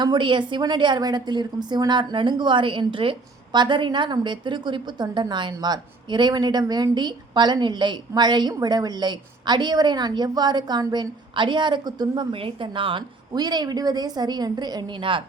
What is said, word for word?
நம்முடைய சிவனடியார் வேடத்தில் இருக்கும் சிவனார் நடுங்குவாரே என்று பதறினார் நம்முடைய திருக்குறிப்பு தொண்ட நாயன்மார். இறைவனிடம் வேண்டி பலனில்லை, மழையும் விடவில்லை. அடியவரை நான் எவ்வாறு காண்பேன்? அடியாருக்கு துன்பம் இழைத்த நான் உயிரை விடுவதே சரி என்று எண்ணினார்.